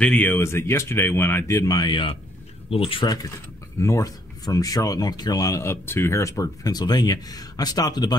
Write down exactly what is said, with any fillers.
video is that yesterday when I did my uh, little trek north from Charlotte, North Carolina up to Harrisburg, Pennsylvania, I stopped at a bunch